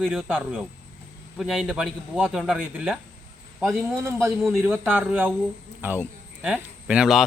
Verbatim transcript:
ഇരുപത്താറ് രൂപയാവും. ഇപ്പം ഞാൻ എൻ്റെ പണിക്ക് പോവാത്തതുകൊണ്ട് അറിയത്തില്ല. പതിമൂന്നും പതിമൂന്ന് ഇരുപത്താറ് രൂപ ആവുമോ? ആവും. ഏഹ് പിന്നെ